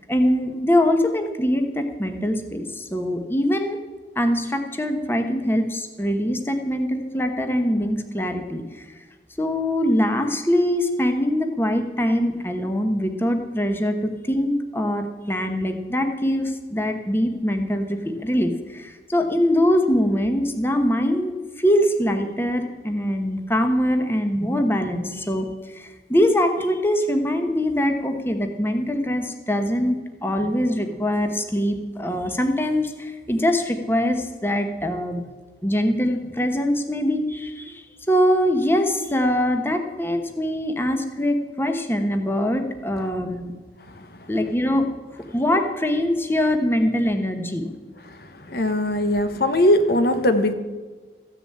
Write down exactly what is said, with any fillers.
and they also can create that mental space. So even unstructured writing helps release that mental clutter and brings clarity. So lastly, spending the quiet time alone without pressure to think or plan, like that gives that deep mental refi- relief. So in those moments the mind feels lighter and calmer and more balanced. So these activities remind me that okay, that mental rest doesn't always require sleep. Uh, sometimes it just requires that uh, gentle presence, maybe. So yes, uh, that makes me ask you a question about, um, like you know, what trains your mental energy? Uh, yeah, for me, one of the big